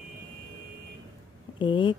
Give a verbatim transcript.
एक,